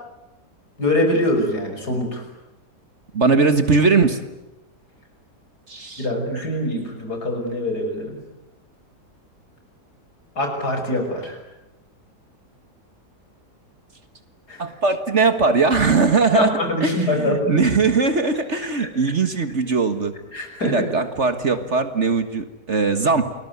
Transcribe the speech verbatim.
görebiliyoruz yani somut. Bana biraz ipucu verir misin? Biraz düşünün bir ipucu, bakalım ne verebilirim. AK Parti yapar. AK Parti ne yapar ya? İlginç bir ipucu oldu. Bir dakika, AK Parti yapar. Ne ucu? Ee, zam.